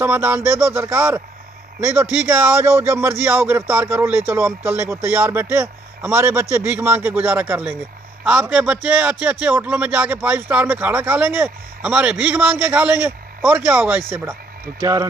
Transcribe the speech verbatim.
समाधान दे दो सरकार, नहीं तो ठीक है आ जाओ, जब मर्जी आओ, गिरफ्तार करो, ले चलो, हम चलने को तैयार बैठे। हमारे बच्चे भीख मांग के गुजारा कर लेंगे। आपके बच्चे अच्छे अच्छे होटलों में जाके फाइव स्टार में खाना खा लेंगे, हमारे भीख मांग के खा लेंगे, और क्या होगा इससे बड़ा। तो क्या